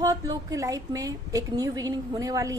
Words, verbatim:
बहुत लोग के लाइफ में एक न्यू बिगिनिंग होने वाली